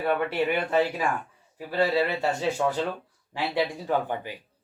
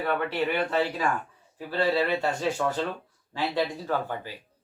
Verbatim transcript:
కాబట్టి ఇరవై తారీఖున ఫిబ్రవరి ఇరవై థర్స్డే సోషల్ నైన్ థర్టీ నుంచి ట్వెల్వ్ ఫార్టీ ఫైవ్